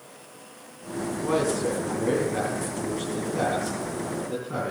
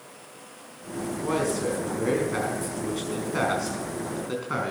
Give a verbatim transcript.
Why is there a great fact which did pass at the time